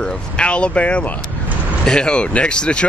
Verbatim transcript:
of Alabama. Yo, next to the